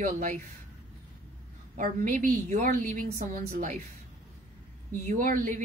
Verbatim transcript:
your life, or maybe you're living someone's life. You are living